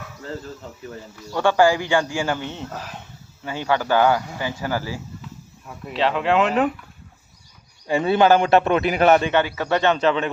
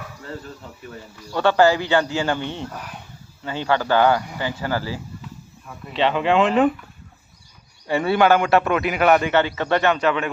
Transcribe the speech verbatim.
ਉਹ ਤਾਂ ਪੈ ਵੀ ਜਾਂਦੀ ਹੈ ਨਵੀਂ, ਨਹੀਂ ਫਟਦਾ, ਟੈਨਸ਼ਨ ਨਾ ਲੈ। ਕੀ ਹੋ ਗਿਆ ਹੁਣ ਇਹਨੂੰ? ਇਹਨੂੰ ਵੀ ਮਾੜਾ ਮੋਟਾ ਪ੍ਰੋਟੀਨ ਖਿਲਾ ਦੇ ਕਰ, ਇੱਕ ਅੱਧਾ ਚਮਚਾ ਆਪਣੇ